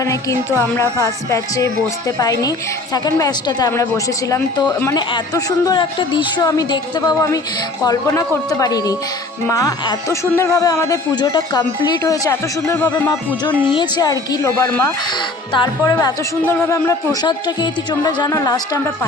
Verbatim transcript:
এখানে কিন্তু আমরা ফার্স্ট ব্যাচে বসতে পাইনি, সেকেন্ড ব্যাচটাতে আমরা বসেছিলাম। তো মানে এত সুন্দর একটা দৃশ্য আমি দেখতে পাবো আমি কল্পনা করতে পারিনি। মা এত সুন্দরভাবে আমাদের পুজোটা কমপ্লিট হয়েছে, এত সুন্দরভাবে মা পুজো নিয়েছে আর কি লোবার মা। তারপরে এত সুন্দরভাবে আমরা প্রসাদটা খেয়েছি, তোমরা জানো লাস্টে আমরা